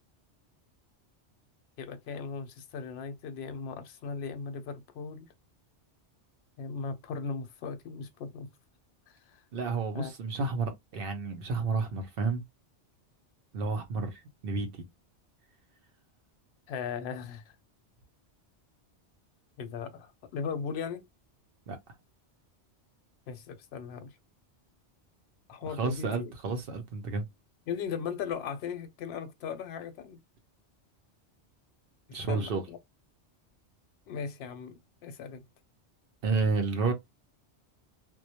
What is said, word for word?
يبقى كده يا اما مانشستر يونايتد يا اما ارسنال يا اما ليفربول يا اما بورنموث، اكيد مش بورنموث. لا هو آه. بص مش احمر يعني، مش احمر احمر فاهم، اللي هو احمر نبيتي. آه. ايه ده، ليفربول يعني؟ لا ماشي استنى هقول. احمر خلاص سألت، نبيتي خلاص سألت انت كده. يا ابني لما انت لو قعدتني كده انا كنت هقول لك حاجة تانية. شغل استنى شغل. لا. ماشي يا عم اسأل انت. آه الروك